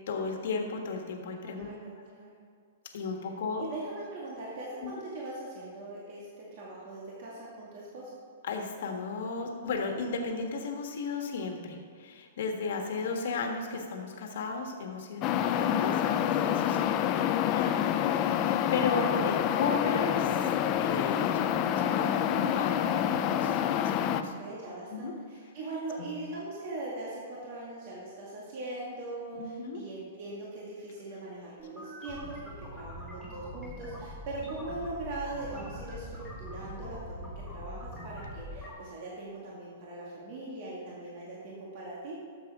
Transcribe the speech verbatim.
todo el tiempo, todo el tiempo hay preguntas. Y un Y poco, déjame preguntarte, ¿hace cuánto llevas haciendo este trabajo desde casa con tu esposo? ah, estamos, bueno, independientes hemos sido siempre. Desde hace doce años que estamos casados, hemos sido independientes desde esos años. Pero juntos, eh, llevamos cuatro años más o menos. Ok, ya bastante. Y bueno, y Sí. digamos que desde hace cuatro años ya lo estás haciendo Ujú. y entiendo que es difícil de manejar los tiempos porque trabajan los dos juntos, pero ¿cómo has logrado, digamos, ir estructurando la forma en que trabajas para que pues haya tiempo también para la familia y también haya tiempo para ti?